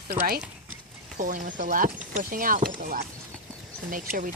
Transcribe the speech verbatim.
the right, pulling with the left, pushing out with the left. So make sure we